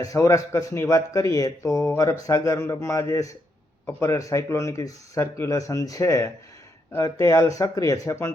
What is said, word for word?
સૌરાષ્ટ્ર કચ્છની વાત કરીએ તો અરબ સાગરમાં જે અપર સાયક્લોનિક સર્ક્યુલેશન છે તે હાલ સક્રિય છે, પણ